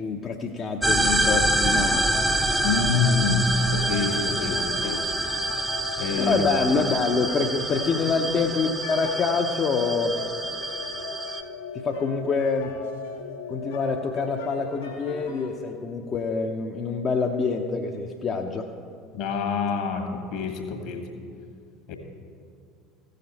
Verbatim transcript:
praticato nei posti umani. È bello, è bello, perché per chi non ha il tempo di giocare a calcio ti fa comunque continuare a toccare la palla con i piedi e sei comunque in un bel ambiente che sei in spiaggia. Ah, capito, capito.